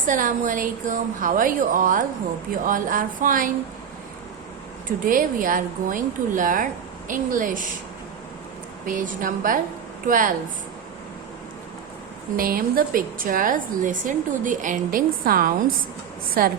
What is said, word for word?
Assalamualaikum. How are you all? Hope you all are fine. Today we are going to learn English. Page number twelve. Name the pictures. Listen to the ending sounds. Circle